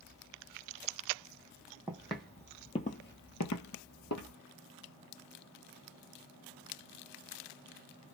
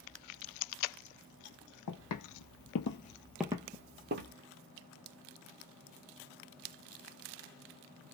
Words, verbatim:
(no speech)